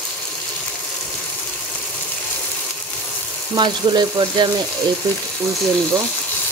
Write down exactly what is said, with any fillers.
মাছগুলো এই পর্যায়ে আমি এই পিঠ উল্টিয়ে নিব।